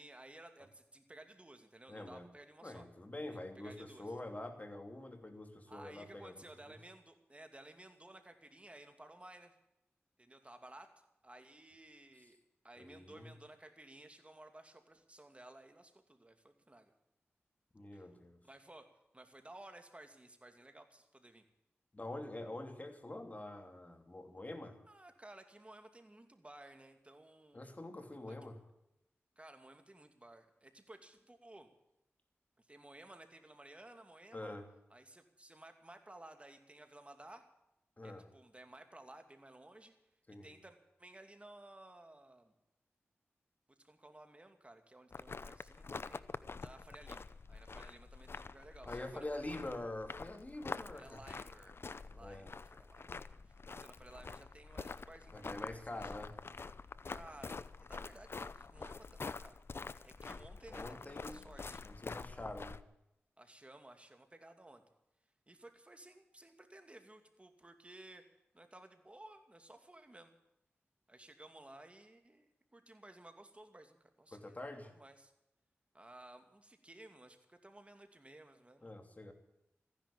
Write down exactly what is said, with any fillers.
aí ela, ela você tinha que pegar de duas, entendeu? Não é, dava pra pegar de uma ué, só. Tudo bem, vai duas pessoas, vai lá, pega uma, depois duas pessoas. Aí o que aconteceu? Dela emendou, é, dela emendou na caipirinha, aí não parou mais, né? Entendeu? Tava barato. Aí, aí emendou, emendou na caipirinha, chegou uma hora, baixou a pressão dela, aí lascou tudo, aí foi pro vinagre. Meu Deus. Mas foi, mas foi da hora esse barzinho, esse barzinho legal pra vocês poderem vir. Da onde, é, onde que é que você falou? Na Moema? Ah, cara, aqui em Moema tem muito bar, né? Então. Eu acho que eu nunca fui em Moema. Cara, Moema tem muito bar. É tipo, é tipo. Tem Moema, né? Tem Vila Mariana, Moema. É. Aí você, você mais, mais pra lá daí tem a Vila Madá. É, é tipo, é mais pra lá, é bem mais longe. Sim. E tem também ali na. Putz, como que é o nome mesmo, cara? Que é onde tem um lugarzinho também, da Faria Lima. Aí na Faria Lima também tem um lugar legal. Aí a Faria Lima. Faria Lima. Faria Lima. Você na Faria Lima já tem um barzinho. Mas é mais caro, né? Cara, na verdade, Moema também, cara. É que ontem não tem sorte. Vocês acharam, né? Achamos, achamos a pegada ontem. E foi que foi sem, sem pretender, viu? Tipo, porque nós tava de boa, nós só foi mesmo. Aí chegamos lá e curtimos o barzinho, mas gostoso o barzinho, cara. Nossa, foi até tarde? Mas, ah, não fiquei, mano. Acho que fiquei até uma meia-noite e meia, mais ou menos. Ah, chega.